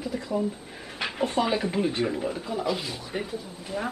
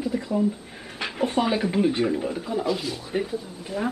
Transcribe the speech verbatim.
Dat ik gewoon, of gewoon lekker bullet journalen. Dat kan ook nog. Ik denk dat we het later.